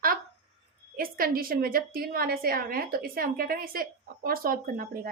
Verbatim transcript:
अब इस कंडीशन में जब तीन मान ऐसे आ गए हैं तो इसे हम क्या करें, इसे और सॉल्व करना पड़ेगा।